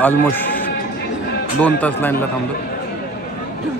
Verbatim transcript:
Almost दोन तास लाईनला थांबलो.